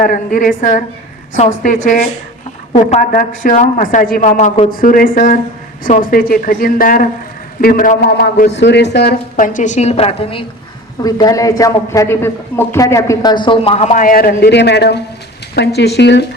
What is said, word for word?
रणदिरे sir, संस्थेचे उपाध्यक्ष मसाजी मामा गोदसुरे सर, संस्थेचे खजिनदार भीमराव मामा गोदसुरे सर, पंचशील प्राथमिक विद्यालयाच्या मुख्याध्यापिका मुख्याध्यापिका सौ महामाया रणदिरे मॅडम, पंचशील